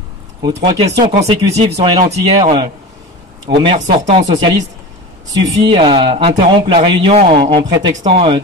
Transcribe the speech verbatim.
aux trois questions consécutives sur les lentillères euh, au maire sortant socialiste suffit à interrompre la réunion en, en prétextant euh,